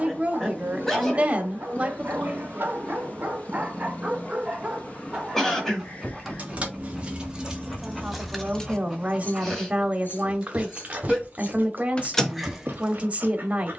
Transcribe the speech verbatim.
They grow bigger, and then, like the boy... On top of a low hill rising out of the valley of Wine Creek, and from the grandstand, one can see at night